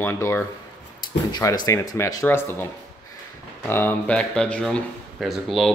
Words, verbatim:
one door and try to stain it to match the rest of them. Um, back bedroom, there's a globe